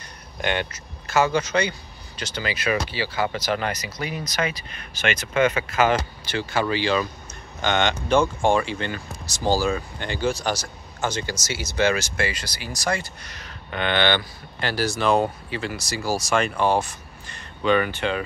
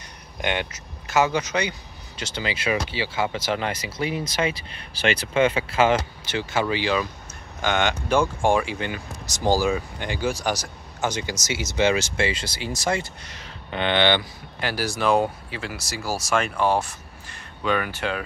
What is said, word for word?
uh, cargo tray, just to make sure your carpets are nice and clean inside. So it's a perfect car to carry your uh, dog or even smaller uh, goods. As as you can see, it's very spacious inside, uh, and there's no even single sign of wear and tear